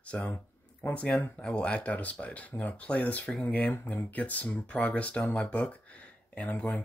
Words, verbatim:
So, once again, I will act out of spite. I'm going to play this freaking game, I'm going to get some progress done in my book, and I'm going